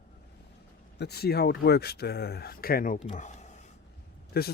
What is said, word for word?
Let's see how it works, the can opener.